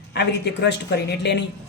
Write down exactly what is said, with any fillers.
આવી રીતે ક્રસ્ટ કરીને એટલે એની